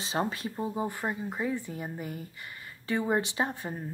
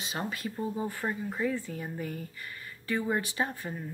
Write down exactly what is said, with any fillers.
Some people go freaking crazy and they do weird stuff, and